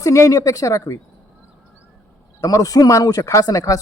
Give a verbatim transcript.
ન્યાયની અપેક્ષા રાખવી. તમારું શું માનવું છે ખાસ અને ખાસ